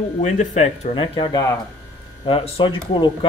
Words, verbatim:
o end effector, né, que é a garra. Uh, só de colocar